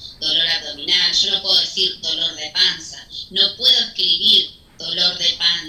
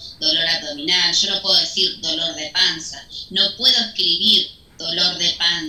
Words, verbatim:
dolor abdominal, yo no puedo decir dolor de panza, no puedo escribir dolor de panza.